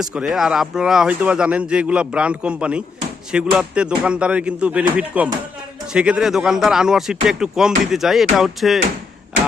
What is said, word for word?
করে। আর আপনারা হয়তোবা জানেন যে এগুলা ব্র্যান্ড কোম্পানি, সেগুলাতে দোকানদারের কিন্তু বেনিফিট কম, সেক্ষেত্রে দোকানদার আনোয়ার সিটটা একটু কম দিতে চায়। এটা হচ্ছে